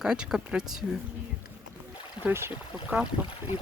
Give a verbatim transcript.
Качка працює. Дощик покапав і